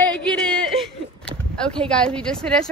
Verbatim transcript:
Get it. Okay guys, we just finished